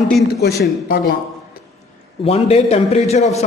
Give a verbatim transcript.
nineteenth question பார்க்கலாம். One day temperature of